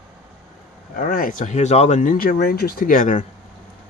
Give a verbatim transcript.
Alright, so here's all the Ninja Rangers together.